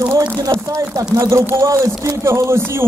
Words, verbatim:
Сьогодні на сайтах надрукували скільки голосів